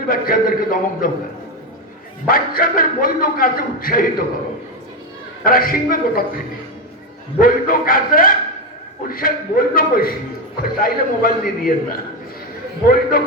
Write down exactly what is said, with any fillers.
বাচ্চাদেরকে দমক দরকার, বাচ্চাদের বৈধ কাজে উৎসাহিত করো, তারা শিখবে কোথা থেকে? বৈধ কাজে উৎসাহ, বৈধ বৈশি চাইলে মোবাইল নিয়ে নিয়ে না, বৈধ